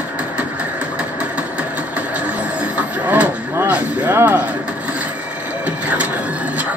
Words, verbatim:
Oh my God.